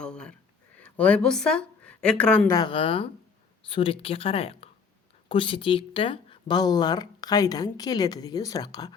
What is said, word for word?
балалар. Олай болса, экрандағы суретке қарайық. Көрсетейік те, балалар қайдан келеді деген сұраққа